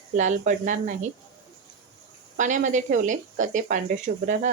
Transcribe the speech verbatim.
लाल पडणार नाहीत. पाण्यामध्ये ठेवले का ते पांढरे शुभ्र राहतात.